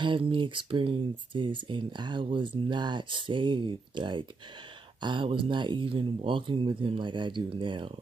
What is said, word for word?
had me experience this, and I was not saved. Like, I was not even walking with him like I do now.